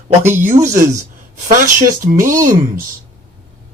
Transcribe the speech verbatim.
while he uses fascist memes